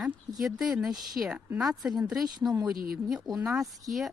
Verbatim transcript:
Єдине ще на циліндричному рівні у нас є